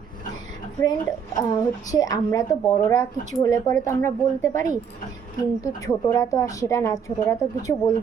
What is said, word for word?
friend হচ্ছে আমরা তো বড়রা কিছু হলে পরে তো আমরা বলতে পারি, কিন্তু ছোটরা তো আর সেটা না, ছোটরা তো কিছু বল